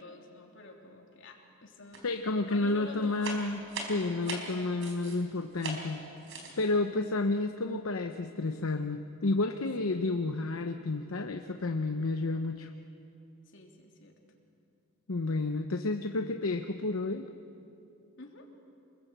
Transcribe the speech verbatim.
Sí, como que no lo toma, sí, no lo toma algo importante. Pero pues a mí es como para desestresarme. Igual que dibujar y pintar, eso también me ayuda mucho. Sí, sí, es cierto. Bueno, entonces yo creo que te dejo por hoy. Ujú.